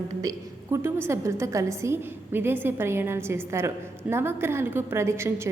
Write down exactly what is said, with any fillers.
ఉంటుంది. కుటుంబ సభ్యులతో కలిసి విదేశీ ప్రయాణాలు చేస్తారు. నవగ్రహాలకు ప్రదక్షిణ